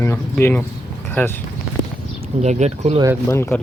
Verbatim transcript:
બેનું ખાસ જ્યાં ગેટ ખુલ્લો છે બંધ કરી